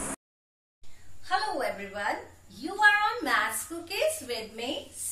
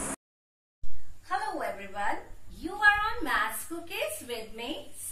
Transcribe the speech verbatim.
Hello everyone, you are on Maths Cookies with me,